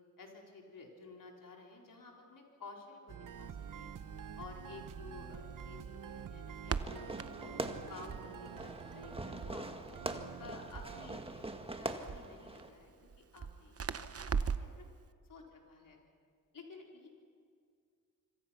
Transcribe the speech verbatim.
ऐसा क्षेत्र चुनना चाह रहे हैं जहाँ आप अपने कौशल को दिखा सकें और एक जो ये जो कहना है कि अपने काम करने का एक अ, आपकी वैसा नहीं लग रहा है क्योंकि आपने ये सिर्फ सोच रखा है। लेकिन